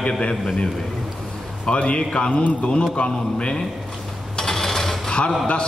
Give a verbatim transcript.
के तहत बने हुए हैं और ये कानून दोनों कानून में हर दस